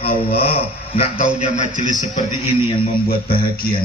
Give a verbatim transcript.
Allah, nggak taunya majelis seperti ini yang membuat bahagia.